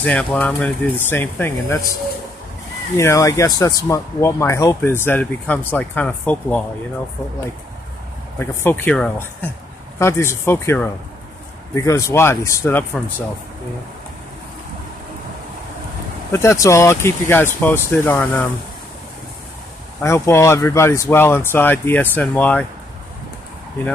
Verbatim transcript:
example, and I'm going to do the same thing. And that's, you know, I guess that's my, what my hope is, that it becomes like kind of folklore, you know, for like like a folk hero. Conti's a folk hero because what? He stood up for himself. You know? But that's all. I'll keep you guys posted on. Um, I hope all everybody's well inside D S N Y.